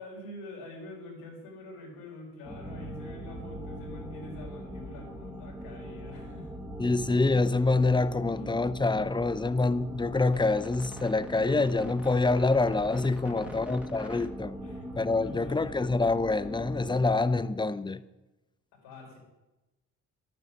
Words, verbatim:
Así, ahí me desbloqueaste, me lo recuerdo, claro, ahí se ve en la foto, ese man tiene esa mandíbula como toda caída. Y sí, ese man era como todo charro, ese man yo creo que a veces se le caía y ya no podía hablar, hablaba así como todo charrito. Pero yo creo que esa era buena, esa la van en donde. Ah, parce.